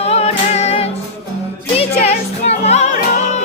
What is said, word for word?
Colores, teachers,